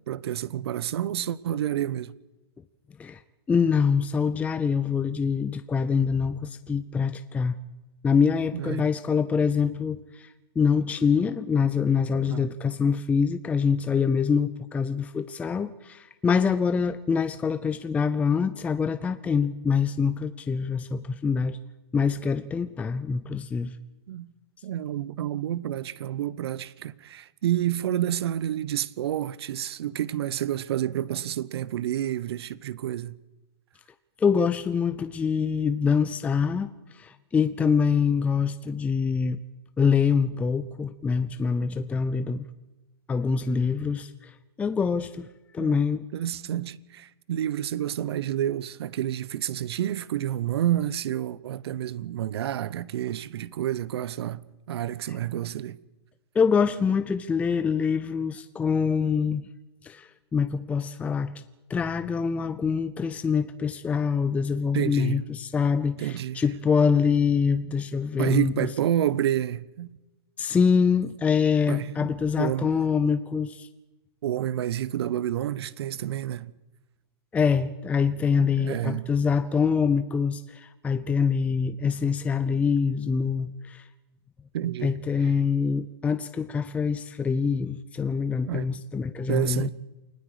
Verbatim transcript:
para ter essa comparação ou só de areia mesmo? Não, só o de areia, o vôlei de, de quadra ainda não consegui praticar. Na minha época da É. escola, por exemplo, não tinha, nas, nas aulas de educação física, a gente só ia mesmo por causa do futsal, mas agora, na escola que eu estudava antes, agora tá tendo, mas nunca tive essa oportunidade, mas quero tentar, inclusive. É um- é uma boa prática, é uma boa prática. E fora dessa área ali de esportes, o que que mais você gosta de fazer para passar seu tempo livre, esse tipo de coisa? Eu gosto muito de dançar e também gosto de ler um pouco, né? Ultimamente eu tenho lido alguns livros. Eu gosto também. Interessante. Livro, você gosta mais de ler os, aqueles de ficção científica, ou de romance, ou até mesmo mangá, agá quê, esse tipo de coisa? Qual é a sua área que você mais gosta de ler? Eu gosto muito de ler livros com, como é que eu posso falar, que tragam algum crescimento pessoal, Entendi, desenvolvimento, sabe? entendi. Tipo ali, deixa eu ver Pai um rico, pai dos. pobre, Sim, é, pai, Hábitos o homem, Atômicos. o homem mais rico da Babilônia, acho que tem isso também, né? É, aí tem ali É, Hábitos Atômicos, aí tem ali Essencialismo, aí entendi. tem Antes que o Café Esfrie, se eu não me engano, tem Ah, uns também que eu já li. interessante.